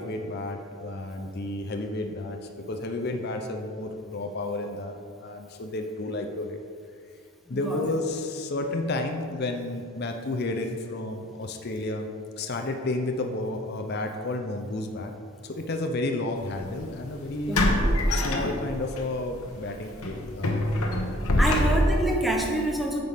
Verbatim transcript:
weight bat and the heavyweight bats, because heavyweight bats have more raw power in that, and so they do like to hit. There Got it. was certain time when Matthew Hayden from Australia started playing with a, bo- a bat called mongoose bat. So it has a very long handle and a very small kind of a batting field. I heard that like Kashmir is also